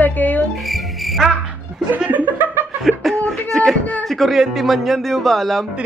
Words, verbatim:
Kayak yun. Ah! Si, si Kuryente man yan, di mo ba alam?